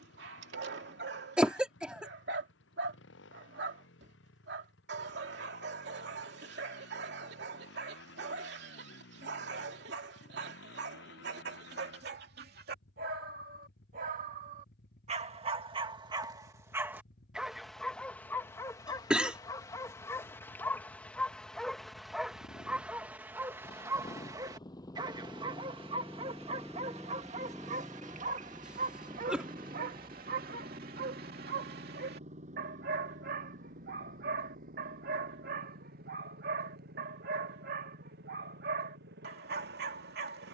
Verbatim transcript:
(no speech)